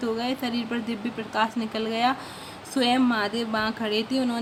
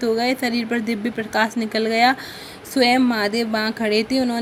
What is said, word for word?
हो गए, शरीर पर दिव्य प्रकाश निकल गया। स्वयं महादेव वहाँ खड़े थे। उन्होंने